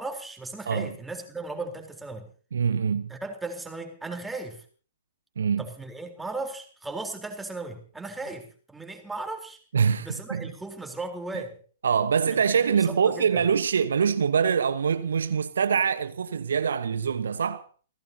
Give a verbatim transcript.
معرفش، بس انا اه. خايف. الناس كلها مرعوبه من ثالثه ثانوي. امم. دخلت ثالثه ثانوي انا خايف. طب امم. من ايه؟ ما اعرفش. خلصت ثالثه ثانوي انا خايف. طب من ايه؟ ما اعرفش. بس انا الخوف مزروع جوايا. اه، بس انت شايف ان صعبه الخوف جدا. ملوش ملوش مبرر، او م- مش مستدعى الخوف الزياده عن اللزوم ده، صح؟